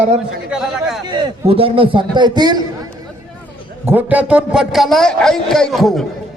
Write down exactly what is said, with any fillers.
उदाहरणं सांगता येतील. घोट्यातून पटकालाय ऐक ऐकू